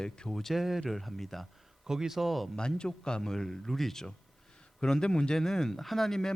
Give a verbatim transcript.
교제를 합니다. 거기서 만족감을 누리죠. 그런데 문제는 하나님의